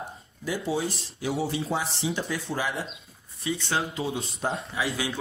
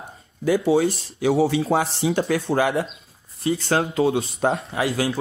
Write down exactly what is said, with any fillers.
Depois eu vou vir com a cinta perfurada fixando todos, tá? Aí vem